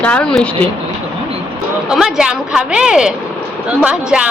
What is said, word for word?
দারুণ মিষ্টি। ও মা জাম খাবে? মা জাম